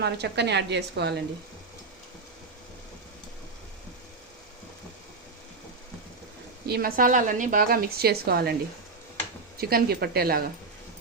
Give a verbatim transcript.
మన చెక్కని యాడ్ చేసుకోవాలండి. ఈ మసాలాలన్నీ బాగా మిక్స్ చేసుకోవాలండి చికెన్కి పట్టేలాగా.